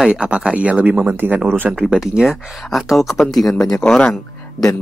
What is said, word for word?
apakah ia lebih mementingkan urusan pribadinya atau kepentingan banyak orang, dan